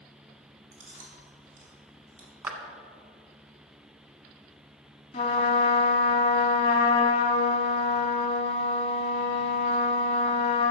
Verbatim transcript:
(no speech)